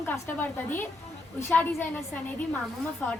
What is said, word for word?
కష్టపడుతుంది. ఉషా డిజైనర్స్ అనేది మా అమ్మమ్మ ఫార్టీ